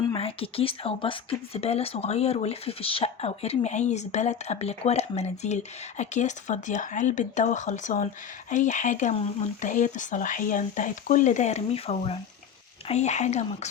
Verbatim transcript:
معاكي كيس او باسكت زبالة صغير ولفي في الشقة وارمي اي زبالة تقابلك، ورق، مناديل، اكياس فاضية، علبة دوا خلصان، اي حاجة منتهية الصلاحية انتهت، كل ده ارميه فورا. اي حاجة مكسورة